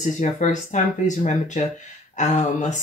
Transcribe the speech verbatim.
this is your first time, please remember to um,